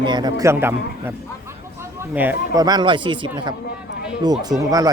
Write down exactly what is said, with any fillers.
แม่นะครับเครื่องดำนะครับแม่ประมาณร้อยสี่สิบนะครับลูกสูงประมาณ